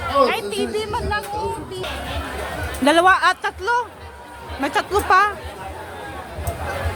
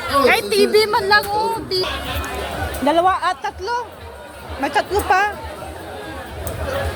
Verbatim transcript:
Kahit T V man lang, oh. Dalawa at tatlo. May tatlo pa.